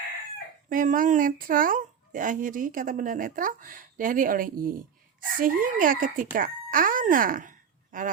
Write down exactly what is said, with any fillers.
memang netral, diakhiri kata benda netral diakhiri oleh i. Sehingga ketika ana